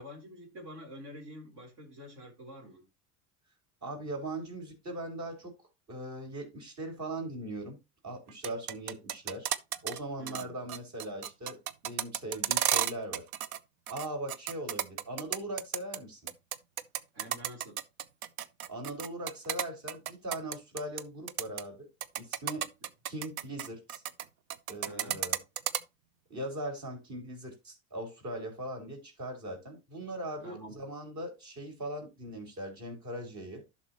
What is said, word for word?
Yabancı müzikte bana önereceğin başka güzel şarkı var mı? Abi yabancı müzikte ben daha çok e, yetmişleri falan dinliyorum. altmışlar sonu yetmişler. O Hı hı. zamanlardan mesela işte benim sevdiğim şeyler var. Aa bak şey olabilir. Anadolu Rock sever misin? Hem de nasıl? Anadolu Rock seversen bir tane Avustralyalı grup var abi. İsmi King Lizard. Ee, Hı hı. yazarsan King Lizard Avustralya falan diye çıkar zaten. Bunlar abi Tamam. zamanında şeyi falan dinlemişler. Cem Karaca'yı.